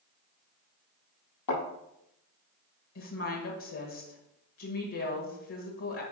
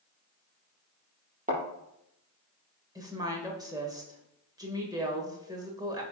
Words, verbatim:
Is mind obsessed? Jimmy Dale's physical